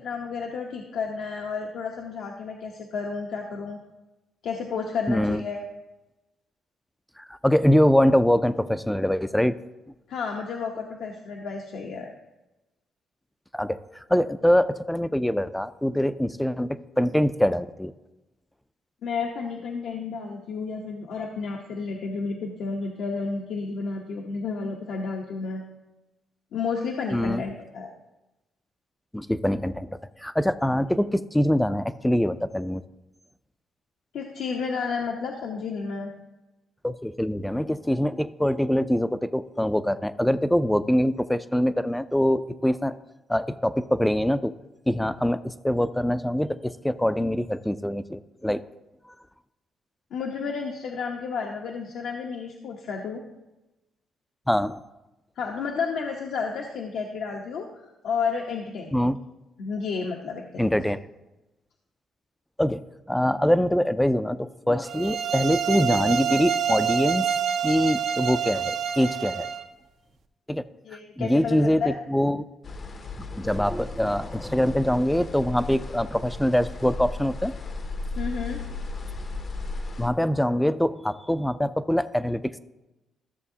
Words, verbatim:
Instagram वगैरह थोड़ा ठीक करना है और थोड़ा समझा कि मैं कैसे करूँ, क्या करूँ, कैसे पोस्ट करना hmm. चाहिए। Okay, do you want a work and professional advice, right? हाँ, मुझे work और professional advice चाहिए। Okay, okay, तो अच्छा पहले मेरे को ये बता, तू तेरे Instagram पे कंटेंट क्या डालती है? मैं फनी कंटेंट डालती हूँ या फिर और अपने आप से रिलेटेड जो मेरी पिक्चर्स पिक्चर्स है उनकी रील बनाती हूँ, अपने घर वालों के साथ डालती हूँ मैं। मोस्टली फनी कंटेंट होता है। मोस्टली फनी कंटेंट होता है। अच्छा, तेरे को किस चीज में जाना है एक्चुअली ये बता पहले मुझे। किस चीज में जाना है मतलब समझी नहीं मैं। तो सोशल मीडिया में किस चीज में एक पर्टिकुलर चीजों को तेरे को वो करना है। अगर तेरे को वर्किंग इन प्रोफेशनल में करना है तो कोई सा एक टॉपिक पकड़ेंगे ना तू कि हाँ अब मैं इस पे वर्क करना चाहूंगी तो इसके अकॉर्डिंग मेरी हर चीज होनी चाहिए। लाइक मुझे मेरे इंस्टाग्राम के बारे में, अगर इंस्टाग्राम में नीश पूछ रहा तू, हाँ हाँ तो मतलब मैं वैसे ज्यादातर स्किन केयर की डालती हूँ और एंटरटेनमेंट, ये मतलब एंटरटेन। ओके, अगर मैं तुम्हें एडवाइस दूँ ना तो फर्स्टली पहले तू जान कि तेरी ऑडियंस की वो क्या है, एज क्या है, ठीक है। ये चीज़ें देखो, जब आप इंस्टाग्राम पे जाओगे तो वहाँ पे एक प्रोफेशनल डैशबोर्ड का ऑप्शन होता है, वहाँ पे आप जाओगे तो आपको वहाँ पे आपका पूरा एनालिटिक्स